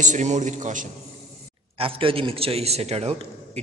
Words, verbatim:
is removed with caution. After the mixture is settled out,